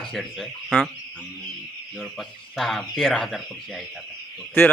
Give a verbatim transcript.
शेडचं हां आणि जवळपास सहा तेरा हजार पक्षी आहेत आता तेरा